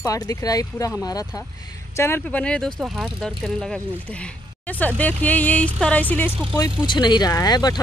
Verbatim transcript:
Part दिख रहा है पूरा हमारा था। चैनल पे बने रहे दोस्तों। हाथ दर्द करने लगा भी मिलते हैं। देखिए ये इस तरह, इसीलिए इसको कोई पूछ नहीं रहा है बट